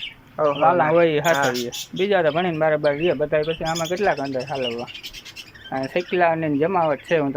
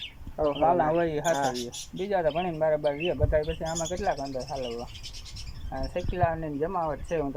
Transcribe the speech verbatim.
વાલા હોય એ હાથવીએ બીજા તો ભણીને બારે બાર રહીએ બધા પછી આમાં કેટલાક અંદર હાલવા શેકલા અને જમાવટ છે હું